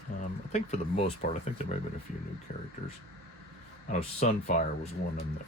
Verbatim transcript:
Um, I think for the most part, I think there may have been a few new characters. I know Sunfire was one in the